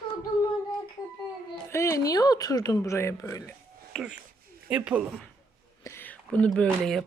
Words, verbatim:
Ee, niye oturdun buraya böyle? Dur yapalım. Bunu böyle yap.